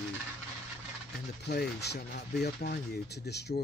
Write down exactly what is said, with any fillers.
you, and the plague shall not be upon you to destroy